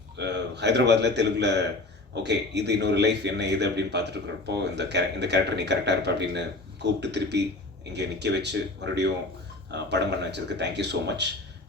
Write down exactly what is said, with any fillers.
ஹைதராபாத்தில் தெலுங்கில் ஓகே இது இன்னொரு லைஃப் என்ன இது அப்படின்னு பார்த்துட்டு இருக்கிறப்போ இந்த கே இந்த கேரக்டர் நீ கரெக்டாக இருப்ப அப்படின்னு கூப்பிட்டு திருப்பி இங்கே நிற்க வச்சு மறுபடியும் படம் பண்ண வச்சதுக்கு தேங்க்யூ ஸோ மச்.